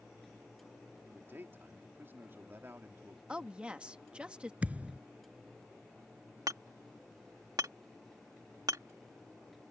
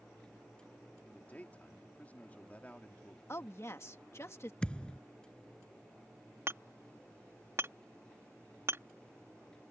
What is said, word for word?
In the daytime, prisoners are let out into a... Oh yes, just as...